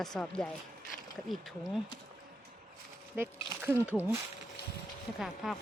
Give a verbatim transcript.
กระสอบใหญ่กับอีกถุงเล็กครึ่งถุงนะคะผ้า